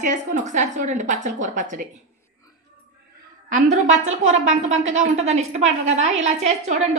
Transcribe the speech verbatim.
చేసుకొని ఒకసారి చూడండి బచ్చల కూర పచ్చడి. అందరూ బచ్చల కూర బంక బంకగా ఉంటుందని ఇష్టపడరు కదా, ఇలా చేసి చూడండి.